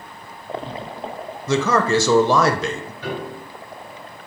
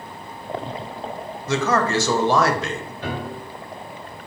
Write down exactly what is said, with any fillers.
The carcass or live bait